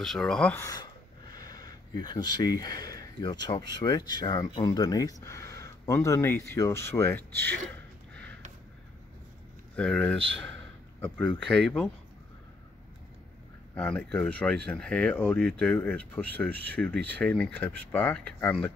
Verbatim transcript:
Those are off. You can see your top switch, and underneath underneath your switch there is a blue cable, and it goes right in here. All you do is push those two retaining clips back and the